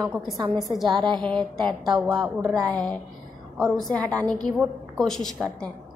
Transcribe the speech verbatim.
आंखों के सामने से जा रहा है, तैरता हुआ उड़ रहा है और उसे हटाने की वो कोशिश करते हैं।